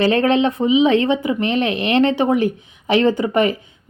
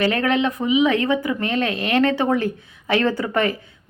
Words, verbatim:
ಬೆಲೆಗಳೆಲ್ಲ full ಐವತ್ತರ ಮೇಲೆ, ಏನೇ ತೊಗೊಳ್ಳಿ ಐವತ್ತು ರೂಪಾಯಿ.